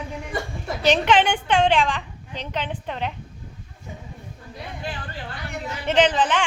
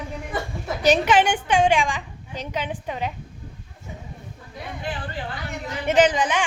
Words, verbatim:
ಹೆಂಗ್ ಕಾಣಿಸ್ತವ್ರೆ ಅವ ಹೆಂಗ್ ಕಾಣಿಸ್ತವ್ರೆ ಇರಲ್ವಲ್ಲ